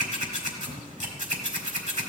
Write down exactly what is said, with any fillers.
(no speech)